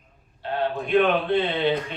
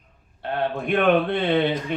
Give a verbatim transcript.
இப்போ ஹீரோ வந்து